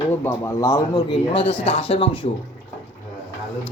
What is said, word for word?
ও বাবা, লাল মুরগি মনে হচ্ছে হাঁসের মাংস।